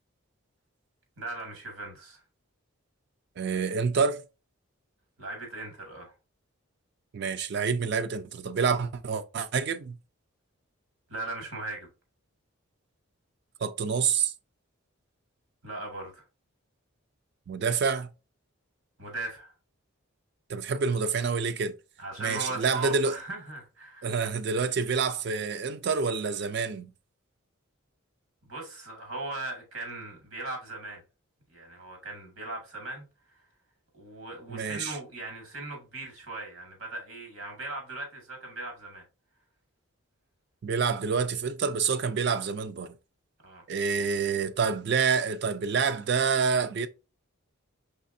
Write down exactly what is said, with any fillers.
لا لا مش يوفنتوس. آه انتر. لعيبة انتر اه. ماشي، لعيب من لعيبه انتر. طب بيلعب مهاجم؟ لا لا مش مهاجم. خط نص؟ لا برضه. مدافع؟ مدافع. انت بتحب المدافعين قوي ليه كده؟ عشان ماشي، هو اللاعب ده صعب. دلوقتي دلوقتي بيلعب في انتر ولا زمان؟ بص هو كان بيلعب زمان، يعني هو كان بيلعب زمان و... وسنه ماشي. يعني سنه كبير شوية، يعني بدأ ايه يعني بيلعب دلوقتي بس هو كان بيلعب زمان. بيلعب دلوقتي في انتر بس هو كان بيلعب زمان برضه. اه. إيه طيب، لا طيب اللاعب ده